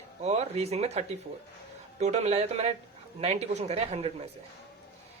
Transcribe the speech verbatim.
और रीजनिंग में thirty four. Total मिलाया तो मैंने नाइन्टी क्वेश्चन करे हंड्रेड में से।